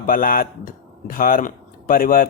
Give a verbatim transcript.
बलात् धर्म परिवर्तन